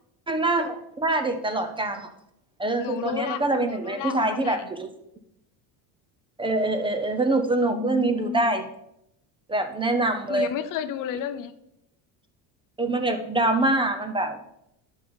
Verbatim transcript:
มันหน้าหน้าเด็กตลอดกาลอะเออหนูคือตัวรู้เนี้ยมัละนก็จะเป็นหนึ่งในผู้ชายที่แบบอยู่เออเออเออเออสนุกสนุกเรื่องนี้ดูได้ แบบแนะนำหนูเลยยังไม่เคยดูเลยเรื่องนี้เออมันแบบดราม่ามันแบบ